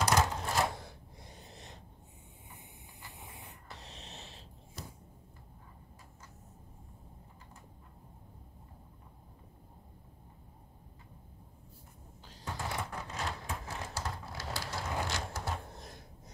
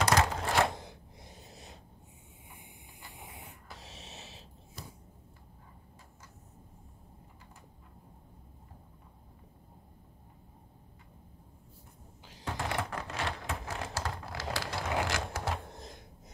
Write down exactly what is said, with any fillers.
(no speech)